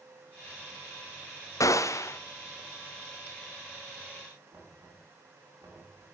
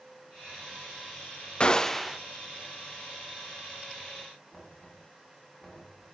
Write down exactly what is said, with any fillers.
(no speech)